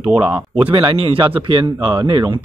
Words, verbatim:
多了啊。我这边来念一下这篇呃内容。